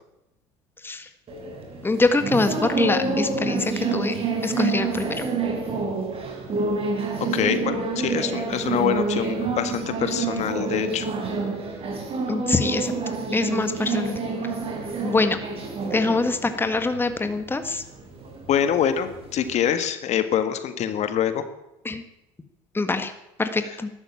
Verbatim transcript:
Yo creo que más por la experiencia que tuve, escogería el primero. Ok, bueno, sí, es un- es una buena opción, bastante personal, de hecho. Sí, exacto. Es más personal. Bueno, dejamos hasta acá la ronda de preguntas. Bueno, bueno, si quieres, eh, podemos continuar luego. Vale, perfecto.